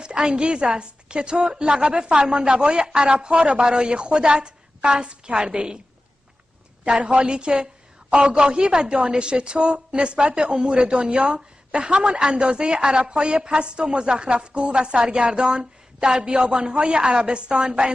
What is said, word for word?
انگیز است که تو لقب فرمانروای عرب‌ها را برای خودت غصب کرده ای، در حالی که آگاهی و دانش تو نسبت به امور دنیا به همان اندازه عرب‌های پست و مزخرفگو و سرگردان در بیابان‌های عربستان و